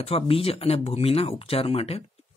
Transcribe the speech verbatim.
અથવા બીજ અને ભૂમિના ઉપચાર માટે